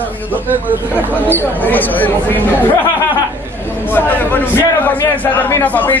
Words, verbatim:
Bien, comienza, termina, papito.